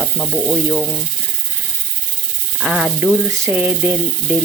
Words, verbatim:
at mabuo yung uh, dulce de, de